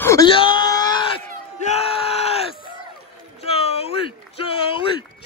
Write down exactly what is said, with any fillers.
Yes! Yes! Joey! Joey!